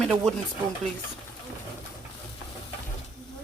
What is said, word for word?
me the wooden spoon, please.